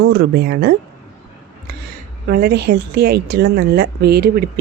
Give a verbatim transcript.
നൂറ് രൂപയാണ്. വളരെ ഹെൽത്തി ആയിട്ടുള്ള നല്ല വേര് പിടിപ്പി